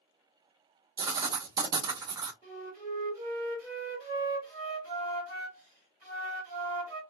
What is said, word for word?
(no speech)